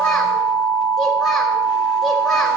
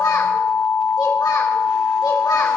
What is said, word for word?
(no speech)